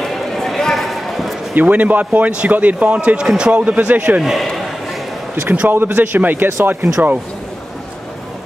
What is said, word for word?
You're winning by points, you got the advantage, control the position. Just control the position, mate, get side control.